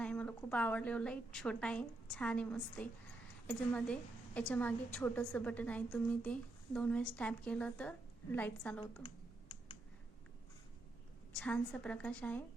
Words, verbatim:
आहे, मला खूप आवडलेलं. लाईट छोटा आहे, छान आहे, मस्त आहे. याच्यामध्ये याच्या मागे छोटंसं बटन आहे, तुम्ही ते दोन वेळेस टॅप केलं तर लाईट चालू होतं. छानसा प्रकाश आहे.